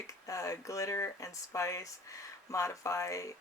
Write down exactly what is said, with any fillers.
uh, glitter and spice modify